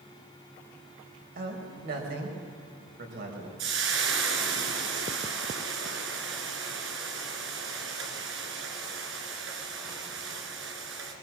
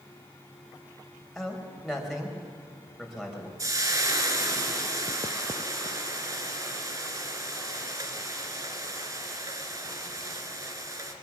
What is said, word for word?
Oh, nothing, replied the wolf.